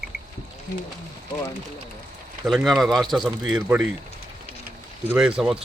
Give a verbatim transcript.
తెలంగాణ రాష్ట్ర సమితి ఏర్పడి ఇరవై సంవత్సరాలు